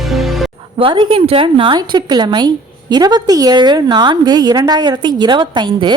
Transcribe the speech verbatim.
வருகின்ற ஞாயிற்றுக்கிழமை இருபத்தி ஏழு நான்கு இரண்டாயிரத்தி இருபத்தைந்து